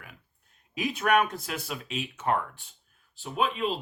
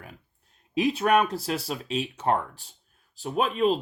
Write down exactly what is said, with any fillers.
Each round consists of eight cards. So what you'll